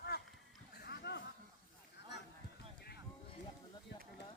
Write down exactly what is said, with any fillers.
Lihat dulu, lihat dulu.